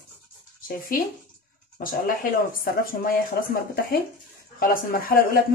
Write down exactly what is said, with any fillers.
شايفين ما شاء الله حلوه، ما بتسربش الميه، خلاص مربوطه حلو. خلاص المرحله الاولى